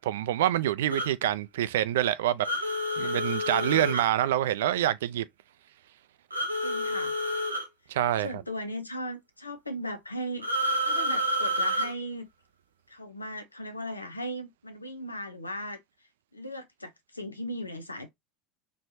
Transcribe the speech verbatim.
ผมผมว่ามันอยู่ที่วิธีการพรีเซนต์ด้วยแหละว่าแบบมันเป็นจานเลื่อนมาแล้วเราเห็นแล้วอยากจะหยิบจริงค่ะใช่ส่ครับวนตัวเนี่ยชอบชอบเป็นแบบให้ชอบเป็นแบบกดแล้วให้เขามาเขาเรียกว่าอะไรอะให้มันวิ่งมาหรือว่าเลือกจากสิ่งที่มีอยู่ในสาย